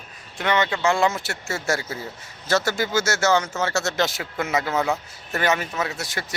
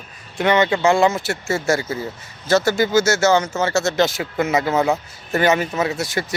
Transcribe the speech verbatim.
তুমি আমাকে বাল্লা মুসিবত উদ্ধার করিও, যত বিপদে দাও আমি তোমার কাছে বেশ শুকর না গো মাওলা। তুমি আমি তোমার কাছে